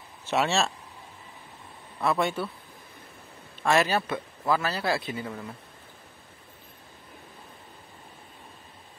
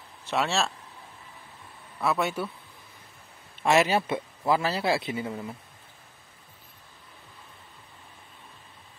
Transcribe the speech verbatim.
Soalnya apa itu? Airnya warnanya kayak gini, teman-teman.